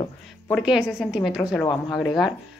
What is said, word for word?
porque ese centímetro se lo vamos a agregar